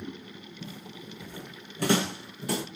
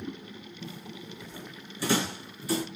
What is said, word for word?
(no speech)